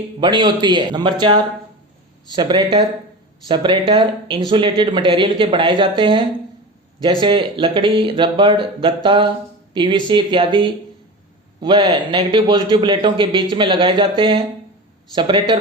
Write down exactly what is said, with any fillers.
बनी होती है। नंबर चार, सेपरेटर। सेपरेटर इंसुलेटेड मटेरियल के बनाए जाते हैं, जैसे लकड़ी, रबड़, गत्ता, पीवीसी इत्यादि। वह नेगेटिव पॉजिटिव प्लेटों के बीच में लगाए जाते हैं। सेपरेटर